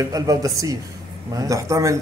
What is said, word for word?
بقلبها ودسيه. بدها تعمل